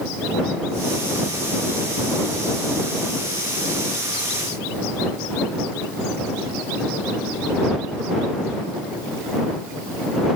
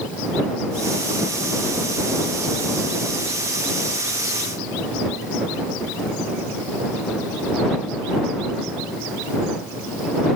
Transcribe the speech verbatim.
(no speech)